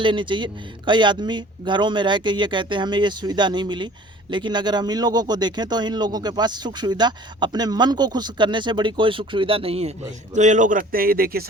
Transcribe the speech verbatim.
लेनी चाहिए। कई आदमी घरों में रह के ये कहते हैं हमें ये सुविधा नहीं मिली, लेकिन अगर हम इन लोगों को देखें तो इन लोगों के पास सुख सुविधा, अपने मन को खुश करने से बड़ी कोई सुख सुविधा नहीं है जो ये लोग रखते हैं। ये देखिए